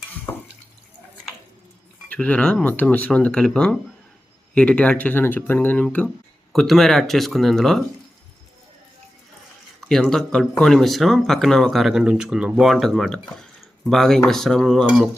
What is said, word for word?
చూసారా మొత్తం మిశ్రమం అంతా కలిపాం. ఏదైతే యాడ్ చేశానో చెప్పాను కదా మీకు. కొత్తిమీర యాడ్ చేసుకుంది ఇందులో. ఇదంతా కలుపుకొని మిశ్రమం పక్కన ఒక అరగంట ఉంచుకుందాం, బాగుంటుంది అన్నమాట. బాగా ఈ మిశ్రమం ఆ ముక్క